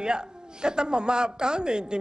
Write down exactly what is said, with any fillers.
Ya, kata mama, kangen.